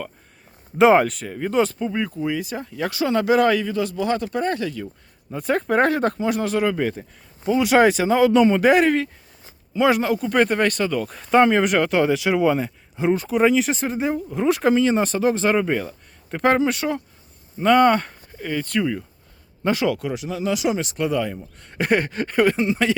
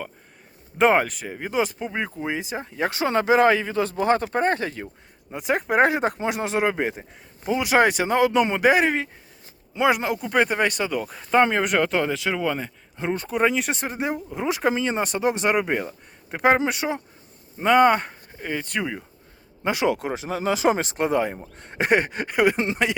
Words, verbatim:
Далі, відос публікується. Якщо набирає відос багато переглядів, на цих переглядах можна заробити. Получається, на одному дереві можна окупити весь садок. Там я вже ото, де червоне, грушку раніше свердлив. Грушка мені на садок заробила. Тепер ми що? На цю. На що, коротше, на, на що ми складаємо?